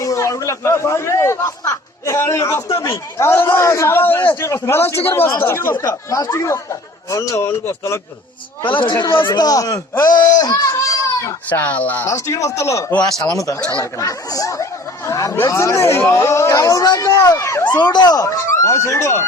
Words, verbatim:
প্লাস্টিকের বস্তা প্লাস্টিকের বস্তা বস্তা লাগবে প্লাস্টিকের বস্তা শালা প্লাস্টিকের বস্তা লো ও শালানো তো শালা এখানে দেখছেন কেমন লাগলো ছোট হ্যাঁ ছোট